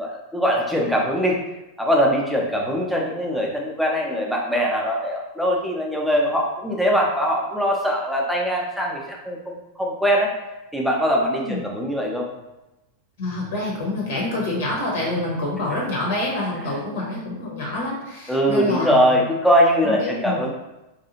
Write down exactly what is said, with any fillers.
cứ gọi là truyền cảm hứng đi, à, bao giờ đi truyền cảm hứng cho những cái người thân quen hay người bạn bè nào đó. Đôi khi là nhiều người họ cũng như thế mà, và họ cũng lo sợ là tay ngang sang thì sẽ không không không quen đấy. Thì bạn bao giờ bạn đi truyền cảm hứng như vậy không? Ờ, thật ra thì cũng là kể một câu chuyện nhỏ thôi, tại vì mình cũng còn rất nhỏ bé và thành tựu của mình nó cũng còn nhỏ lắm, Ừ, nên đúng là rồi, cứ coi như ừm, là cái truyền cảm hứng.